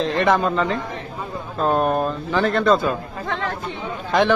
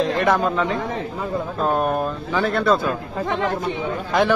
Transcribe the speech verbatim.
एटा हमर नानी तो नानी केनते अछ खाइल